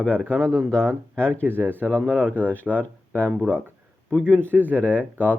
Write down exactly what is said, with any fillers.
Haber kanalından herkese selamlar arkadaşlar. Ben Burak. Bugün sizlere Galatasaray